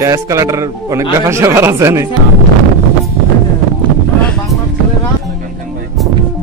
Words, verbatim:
Escalator অনেক ব্যাপার স্যাপার আছে।